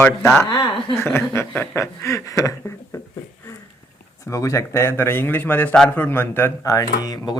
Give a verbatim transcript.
बघू शकताय. तर इंग्लिश मध्ये स्टार फ्रूट म्हणतात आणि बघू